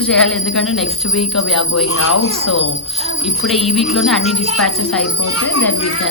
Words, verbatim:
చేయాలి, ఎందుకంటే next week we are going out. So ఇప్పుడే ఈ వీక్లోనే అన్ని డిస్పాచెస్ అయిపోతే దెన్ వీ కెన్